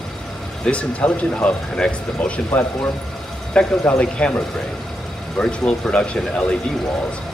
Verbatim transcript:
This intelligent hub connects the motion platform, Techno Dolly camera crane, virtual production L E D walls,